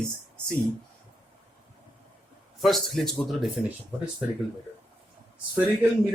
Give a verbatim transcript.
is see. First, let's go through the definition. What is spherical mirror? Spherical mirror